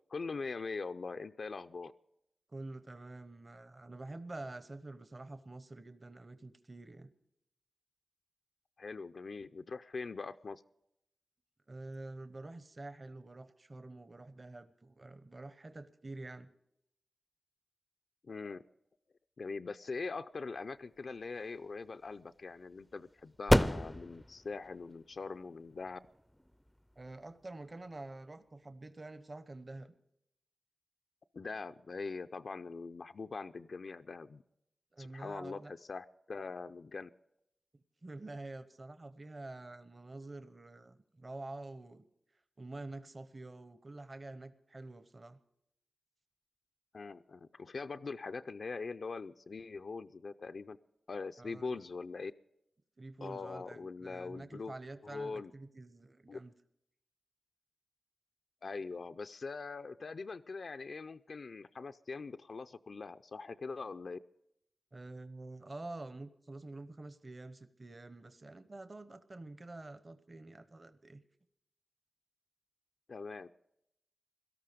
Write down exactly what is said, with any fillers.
كله مية مية والله. انت ايه الاخبار؟ كله تمام. انا بحب اسافر بصراحة في مصر جدا، اماكن كتير يعني. حلو جميل. بتروح فين بقى في مصر؟ أه بروح الساحل وبروح شرم وبروح دهب وبروح حتت كتير يعني. امم جميل. بس ايه اكتر الاماكن كده اللي هي ايه قريبة لقلبك، يعني اللي انت بتحبها من الساحل ومن شرم ومن دهب؟ أه اكتر مكان انا روحته وحبيته يعني بصراحة كان دهب. دهب هي طبعا المحبوبة عند الجميع دهب. سبحان لا الله، لا. تحسها حتة من الجنة. لا هي بصراحة فيها مناظر آه، روعة و- والمياه هناك صافية وكل حاجة هناك حلوة بصراحة. مم. مم. وفيها برضو الحاجات اللي هي ايه اللي هو الثري هولز ده تقريبا، اه ثري اه بولز ولا ايه؟ ثري بولز، اه اه ال- وال- هناك والبلو الفعاليات فعلا هول. الاكتيفيتيز جامدة. ايوه بس آه، تقريبا كده يعني ايه ممكن خمس ايام بتخلصها كلها، صح كده ولا ايه؟ اه آه، ممكن تخلصهم كلهم في خمس ايام ست ايام، بس يعني انت هتقعد اكتر من كده، هتقعد فين يعني، هتقعد قد ايه؟ تمام.